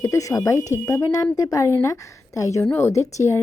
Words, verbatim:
কিন্তু সবাই ঠিকভাবে নামতে পারে না, তাই জন্য ওদের চেয়ারে